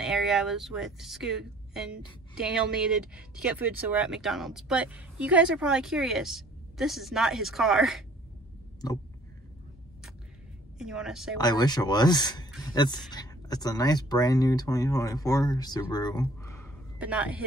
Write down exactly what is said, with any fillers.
area I was with Scoog, and Daniel needed to get food, so we're at McDonald's. But you guys are probably curious, this is not his car. Nope. And you want to say what? I wish it was. It's it's a nice brand new twenty twenty-four Subaru. But not his.